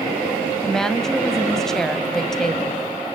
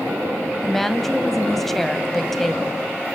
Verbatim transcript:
The manager was in his chair at the big table.